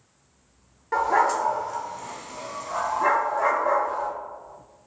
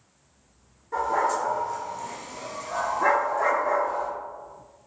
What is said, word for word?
(no speech)